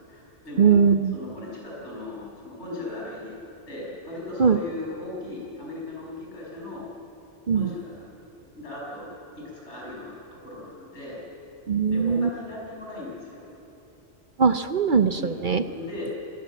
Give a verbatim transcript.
でも、その、コネチカットの、その本社があるエリアって、割とそういう大きい、アメリカの大きい会社の本社がだーっといくつかあるようなところなんで、で、他に何にもないんですよ。あ、そうなんですよね。で、